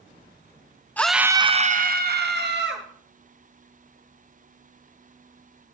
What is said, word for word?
(no speech)